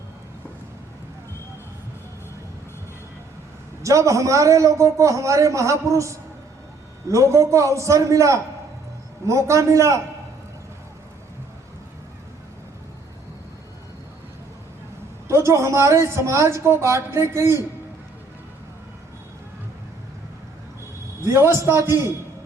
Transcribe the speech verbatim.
जब हमारे लोगों को, हमारे महापुरुष लोगों को अवसर मिला, मौका मिला, तो जो हमारे समाज को बांटने की व्यवस्था थी